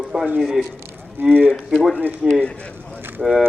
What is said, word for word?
Останній рік і сьогоднішній